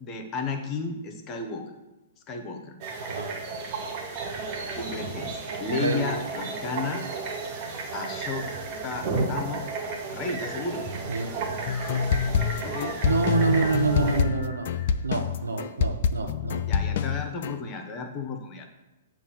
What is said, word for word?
de Anakin Skywalker. Skywalker. Leia Organa, Ahsoka Tano, Rey, ¿estás seguro? No, no, no, no, no, no. Ya, ya te voy a dar tu oportunidad, te voy a dar tu oportunidad.